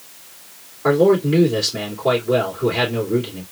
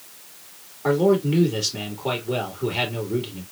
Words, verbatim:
Our Lord knew this man quite well, who had no root in him.